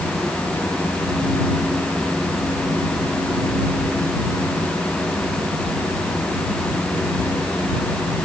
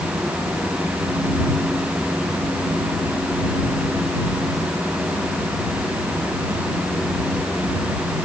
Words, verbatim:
(no speech)